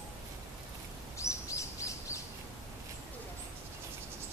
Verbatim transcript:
(no speech)